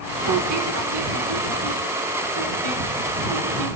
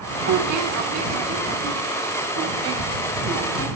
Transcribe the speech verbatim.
Okay.